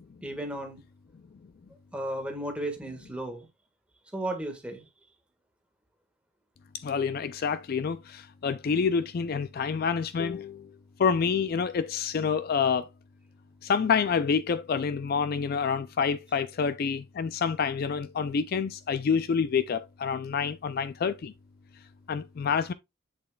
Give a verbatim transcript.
even on uh, when motivation is low. So what do you say? Well, you know, exactly, you know, a daily routine and time management. For me, you know, it's, you know, uh, sometime I wake up early in the morning, you know, around five, five thirty, and sometimes, you know, on weekends, I usually wake up around nine or nine thirty. And management